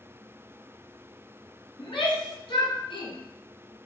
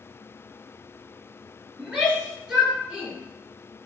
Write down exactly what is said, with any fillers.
Mister Ing